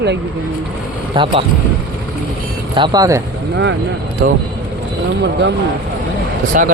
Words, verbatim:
લાગી ગયું ધાપા ધાપા કે ના ના તો અમાર ગામમાં સાગર